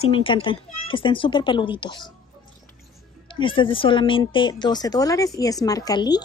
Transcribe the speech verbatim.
Sí me encantan, que estén súper peluditos. Este es de solamente doce dólares y es marca Lee.